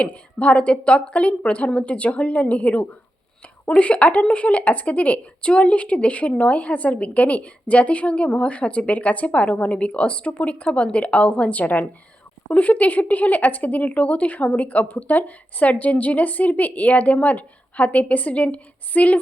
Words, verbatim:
ভারতের তৎকালীন প্রধানমন্ত্রী জওহরলাল নেহেরু। উনিশশো আটান্ন সালে আজকের দিনে চুয়াল্লিশটি দেশের নয় হাজার বিজ্ঞানী জাতিসংঘের মহাসচিবের কাছে পারমাণবিক অস্ত্র পরীক্ষা বন্ধের আহ্বান জানান। উনিশশো তেষট্টি সালে আজকের দিনে টোগোতে সামরিক অভ্যুত্থান, সার্জেন্ট জিনাসিরবি ইয়াদেমার হাতে প্রেসিডেন্ট সিলভা